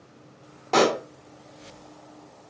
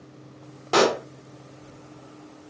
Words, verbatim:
(no speech)